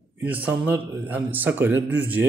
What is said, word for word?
insanlar hani Sakarya, Düzce'ye